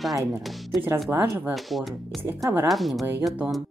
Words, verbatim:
праймера, чуть разглаживая кожу и слегка выравнивая ее тон.